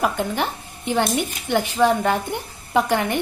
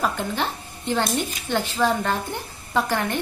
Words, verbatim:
పక్కనగా ఇవన్నీ లక్ష్మీవారం రాత్రి పక్కన అనేది